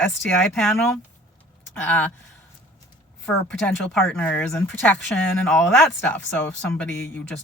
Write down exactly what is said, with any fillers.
S T I panel uh, for potential partners and protection and all of that stuff. So if somebody, you just